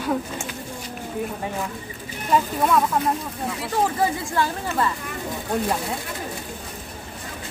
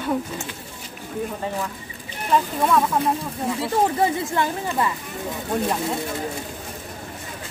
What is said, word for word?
Đi hột đây ngoài. Plastik kamu apa kamu? Itu organ jenis langring apa? Oh, yang eh?